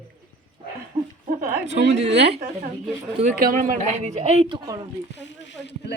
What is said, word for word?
সমুদ্রে তোকে ক্যামেরাম্যান বানিয়ে দিয়েছে এই তো করবি